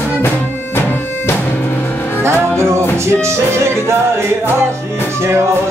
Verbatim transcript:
Na wróci krzyżyk dalej, aż i się